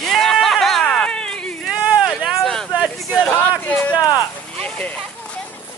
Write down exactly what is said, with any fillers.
Yeah! Yeah! That was such a good hockey stop! Yeah!